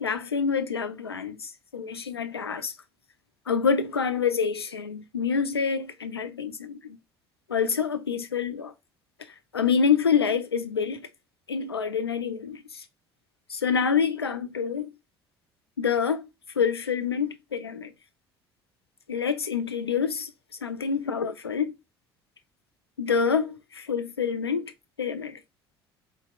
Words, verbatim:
laughing with loved ones, finishing a task, a good conversation, music, and helping someone. Also, a peaceful walk. A meaningful life is built in ordinary moments. So now we come to the fulfillment pyramid. Let's introduce something powerful, the fulfillment pyramid.